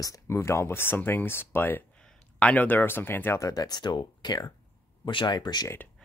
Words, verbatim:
just moved on with some things, but I know there are some fans out there that still care, which I appreciate.